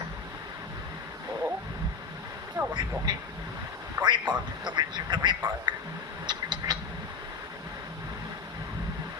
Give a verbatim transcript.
O, załóż póki. Tripod, to będzie tripod.